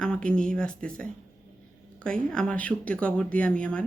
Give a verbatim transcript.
আমাকে নিয়েই বাঁচতে চায়। কই আমার সুখকে কবর দিয়ে আমি আমার